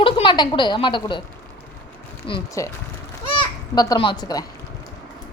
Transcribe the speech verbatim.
கொடுக்க மாட்டேன், கொடு அம்மாட்ட கொடு. ம் சரி, பத்திரமா வச்சுக்கிறேன்.